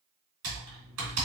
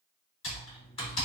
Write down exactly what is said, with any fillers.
(no speech)